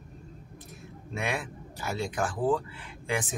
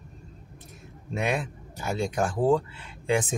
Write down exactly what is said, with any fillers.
né? Ali aquela rua, essa